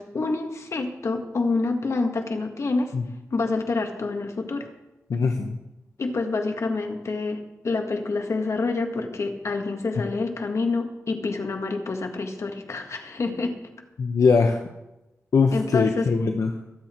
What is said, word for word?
un insecto o una planta que no tienes, vas a alterar todo en el futuro. Y pues básicamente la película se desarrolla porque alguien se sale del camino y pisa una mariposa prehistórica. Ya. Uf, qué, qué Entonces, buena.